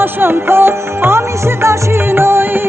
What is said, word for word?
অসংখ্য আমিষ দাসী নই।